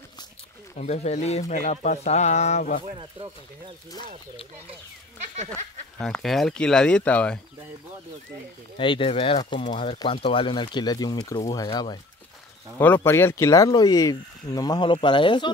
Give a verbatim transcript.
Hombre feliz me la pasaba. Una buena troca, aunque sea alquilada, pero ahí andaba. Aunque sea alquiladita, vay. Ey, de veras, como a ver cuánto vale un alquiler de un microbús allá, vay. Solo para ir a alquilarlo y nomás solo para eso.